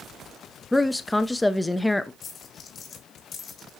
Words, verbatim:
Bruce, conscious of his inherent